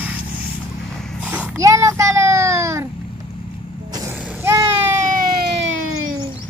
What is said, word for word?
Yellow color.